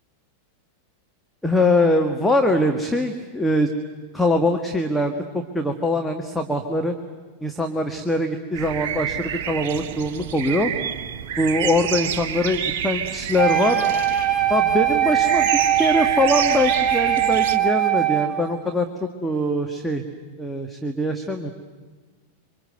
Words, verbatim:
Eee, var öyle bir şey. Eee, kalabalık şehirlerde, Tokyo'da falan hani sabahları insanlar işlere gittiği zaman da aşırı bir kalabalık yoğunluk oluyor. Bu orada insanları iten kişiler var. Ha, benim başıma bir kere falan belki geldi, belki gelmedi yani. Ben o kadar çok eee, şey eee, şeyde yaşamıyorum.